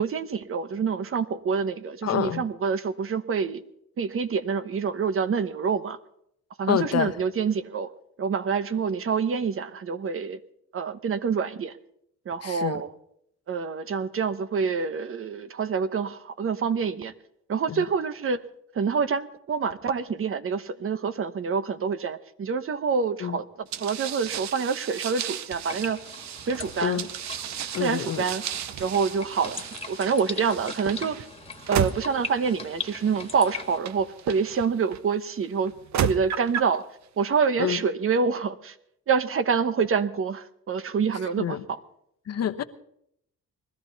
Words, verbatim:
油煎颈肉，就是那种涮火锅的那个，就是你涮火锅的时候不是会可以可以点那种一种肉叫嫩牛肉嘛，好像就是那种油煎颈肉，然后买回来之后你稍微腌一下，它就会呃变得更软一点，然后呃这样这样子会炒起来会更好更方便一点。然后最后就是可能它会粘锅嘛，粘锅还挺厉害的，那个粉那个河粉和牛肉可能都会粘，你就是最后炒到炒到最后的时候放那个水稍微煮一下，把那个水煮干，自然煮干，然后就好了。反正我是这样的，可能就呃不像那个饭店里面就是那种爆炒，然后特别香，特别有锅气，然后特别的干燥。我稍微有点水，因为我要是太干的话会粘锅，我的厨艺还没有那么好。